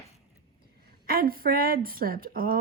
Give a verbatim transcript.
And Fred slept all